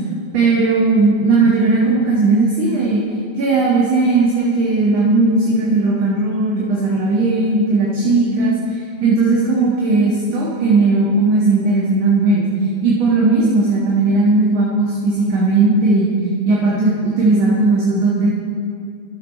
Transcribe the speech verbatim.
pero la mayoría eran como canciones así de que de adolescencia, que la música, que el rock and roll, que pasarla bien, que las chicas. Entonces como que esto generó como ese interés en las mujeres. Y por lo mismo, o sea, también eran muy guapos físicamente y, y aparte utilizaban como esos dotes